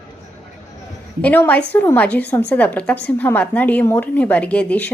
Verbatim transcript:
ಇನ್ನು ಮೈಸೂರು ಮಾಜಿ ಸಂಸದ ಪ್ರತಾಪ್ ಸಿಂಹ ಮಾತನಾಡಿ ಮೂರನೇ ಬಾರಿಗೆ ದೇಶ